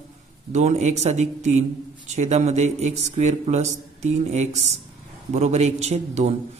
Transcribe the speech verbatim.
दोन एक्स अधिक तीन छेदामध्ये एक्स स्क्वेअर प्लस तीन एक्स बरोबर एक छेद दोन.